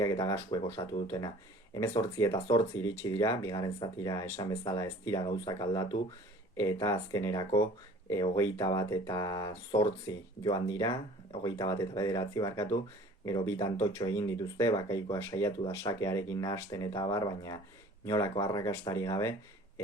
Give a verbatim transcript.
eta Gaskuek osatu dutena. hemezortzi eta zortzi iritsi dira, bigarren zatira esan bezala ez dira gauzak aldatu, eta azkenerako e, hogeita bat eta zortzi joan dira, hogeita bat eta bederatzi barkatu, gero bi tantotxo egin dituzte, Bakaikoa saiatu da sakearekin nahasten eta abar, baina inolako arrakastari gabe,